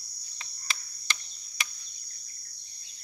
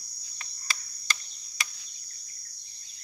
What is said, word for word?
(no speech)